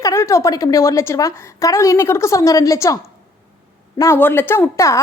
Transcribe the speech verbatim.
கடவுள்கிட்ட ஒப்படைக்க முடியும் ஒரு லட்ச ரூபா. கடவுள் இன்னைக்கு கொடுக்க சொல்லுங்க ரெண்டு லட்சம். நான் ஒரு லட்சம் விட்டா